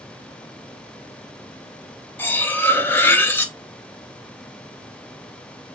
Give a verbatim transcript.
(no speech)